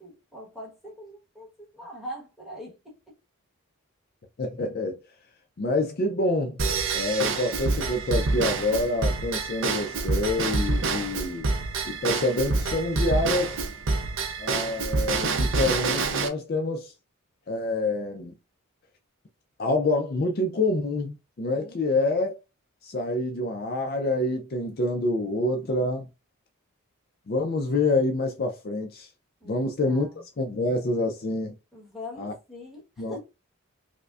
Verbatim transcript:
Pode ser que a gente tenha se esbarrado por aí. Mas que bom. É importante que eu estou aqui agora conhecendo você e estou sabendo que somos de áreas é, diferentes. Nós temos é, algo muito em comum, não é? Que é sair de uma área e tentando outra. Vamos ver aí mais para frente. Vamos ter Tá. muitas conversas assim. Vamos Ah, sim. não.